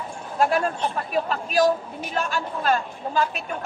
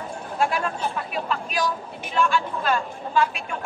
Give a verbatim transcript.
Gaganon ka, pakyo-pakyo. Hinilaan ko nga. Lumapit yung